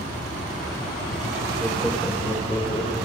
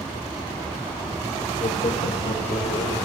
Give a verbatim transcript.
(no speech)